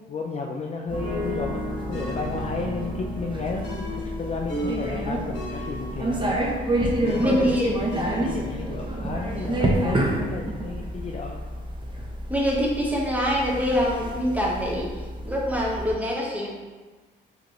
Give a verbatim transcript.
gồm nhà của mình là hơi gió để bài có ai mình thích mình nghe thực ra mình nghĩ là khác rồi. I'm sorry, we just need to mình đi more times. Mình thích đi xem live là vì mình cảm thấy lúc mà được nghe các sĩ